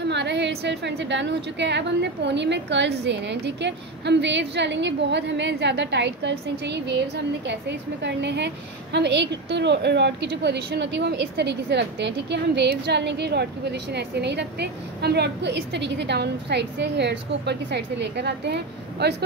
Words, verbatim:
हमारा hair style front से done हो चुका है। अब हमने पोनी में कर्ल्स देने हैं, ठीक है। हम वेव्स डालेंगे, बहुत हमें ज़्यादा टाइट कर्ल्स नहीं चाहिए। वेव्स हमने कैसे इसमें करने हैं, हम एक तो रॉड की जो पोजीशन होती है वो हम इस तरीके से रखते हैं, ठीक है। हम वेव्स डालने के लिए रॉड की पोजीशन ऐसे नहीं रखते, हम रॉड को इस तरीके से डाउन साइड से हेयर्स को ऊपर की साइड से लेकर आते हैं और इसको